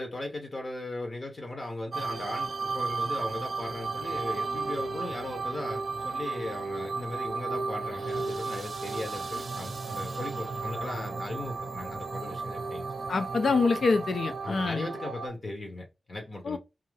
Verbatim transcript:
தொலைக்காட்சி தொடர் ஒரு நிகழ்ச்சியில மட்டும் அவங்க வந்து அந்த ஆண் குரல் வந்து அவங்க தான் பாடுறாங்கன்னு சொல்லி எஸ்பிபி அவர்களும் யாரோ ஒருத்தர் தான் சொல்லி அவங்க இந்த மாதிரி இவங்க தான் பாடுறாங்க எனக்கு தெரியாது சொல்லி சொல்லி அவங்களுக்கெல்லாம் அறிமுகப்படுத்தினாங்க அந்த குரல் விஷயம் அப்படின்னு. அப்பதான் உங்களுக்கு இது தெரியும். அறிவத்துக்கு அப்பதான் தெரியுங்க எனக்கு மட்டும்.